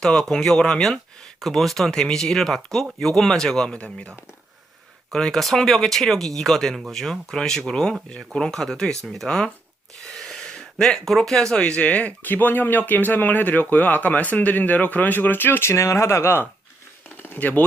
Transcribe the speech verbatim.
몬스터가 공격을 하면 그 몬스터는 데미지 일을 받고 요것만 제거하면 됩니다. 그러니까 성벽의 체력이 이가 되는 거죠. 그런 식으로 이제 그런 카드도 있습니다. 네, 그렇게 해서 이제 기본 협력 게임 설명을 해드렸고요. 아까 말씀드린 대로 그런 식으로 쭉 진행을 하다가 이제